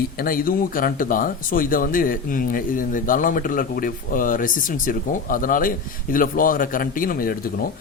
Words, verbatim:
ஏன்னா இதுவும் கரண்ட்டு தான். ஸோ இதை வந்து இந்த கால்வனோமீட்டரில் இருக்கக்கூடிய ரெசிஸ்டன்ஸ் இருக்கும், அதனால இதில் ஃப்ளோ ஆகிற கரண்ட்டையும் நம்ம இதை எடுத்துக்கணும்.